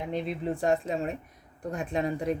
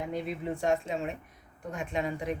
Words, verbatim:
navy ब्लूचा असल्यामुळे तो घातल्यानंतर एक